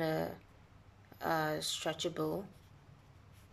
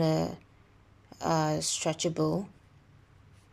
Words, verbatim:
uh, stretchable